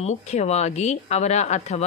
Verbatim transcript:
ಮುಖ್ಯವಾಗಿ ಅವರ ಅಥವಾ